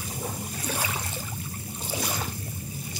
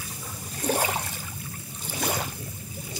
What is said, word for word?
(no speech)